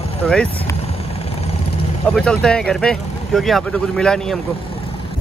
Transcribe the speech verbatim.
तो गाइस अब चलते हैं घर पे, क्योंकि यहाँ पे तो कुछ मिला नहीं हमको।